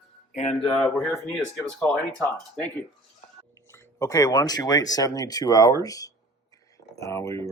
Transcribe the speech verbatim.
And uh, we're here if you need us. Give us a call anytime. Thank you. Okay, once you wait seventy-two hours, uh, we